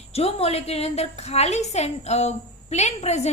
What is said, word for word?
જો મોલેક્યુલની અંદર ખાલી પ્લેન પ્રેઝન્ટ